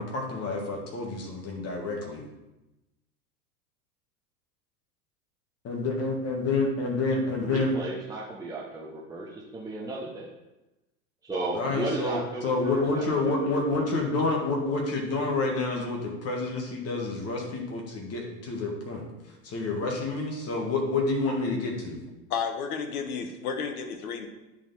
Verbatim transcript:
in the parking lot if I told you something directly. And then, and then, and then, and then. It's not gonna be October first, it's gonna be another day. So, right, what so, so what, what you're what, what, what you're doing what, what you're doing right now is what the presidency does is rush people to get to their point. So you're rushing me. So what what do you want me to get to? All right, we're gonna give you we're gonna give you three